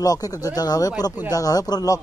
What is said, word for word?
lock जगह है पूरा जगह है पूरा लॉक